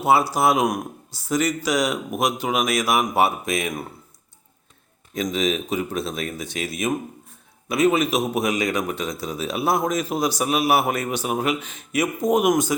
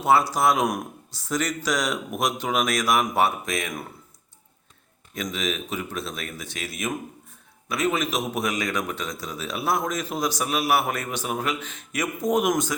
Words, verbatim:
பார்த்தாலும் சிரித்த முகத்துடனே தான் பார்ப்பேன் என்று குறிப்பிடுகின்ற இந்த செய்தியும் நபிமொழி தொகுப்புகளில் இடம்பெற்றிருக்கிறது. அல்லாஹுடைய தூதர் ஸல்லல்லாஹு அலைஹி வஸல்லம் அவர்கள் எப்போதும்